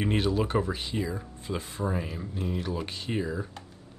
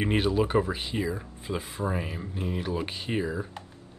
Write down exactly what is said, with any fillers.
You need to look over here for the frame. You need to look here